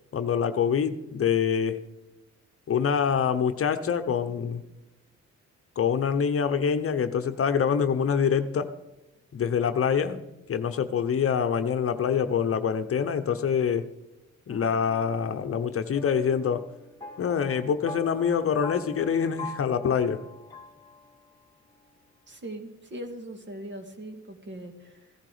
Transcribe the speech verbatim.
cuando la COVID, de una muchacha con, con una niña pequeña que entonces estaba grabando como una directa desde la playa, que no se podía bañar en la playa por la cuarentena. Entonces la, la muchachita diciendo, "Eh, búsquese un amigo coronel si quiere ir a la playa". Sí, sí, eso sucedió, sí, porque